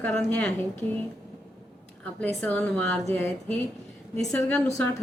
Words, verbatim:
कारण हे आहे की आपले सण वार जे आहेत हे निसर्गानुसार